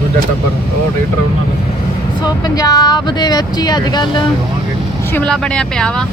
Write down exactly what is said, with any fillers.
ਦੂਜਾ ਟੱਬਰ ਉਹ ਰੇਟਰ ਉਹਨਾਂ ਦਾ। ਸੋ ਪੰਜਾਬ ਦੇ ਵਿੱਚ ਹੀ ਅੱਜ ਕੱਲ੍ਹ ਸ਼ਿਮਲਾ ਬਣਿਆ ਪਿਆ ਵਾ।